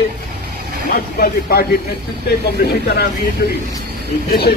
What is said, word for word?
মার্ক্সবাদী পার্টির নেতৃত্বে কংগ্রেসী তারা আমি এই দেশে